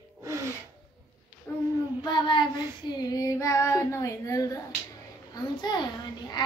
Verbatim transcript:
बाबा बाबा नभइँदा आउँछ अनि